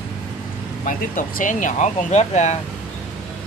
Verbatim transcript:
Bạn tiếp tục xé nhỏ con rết ra.